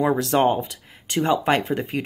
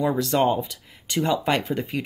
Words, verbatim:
more resolved to help fight for the future.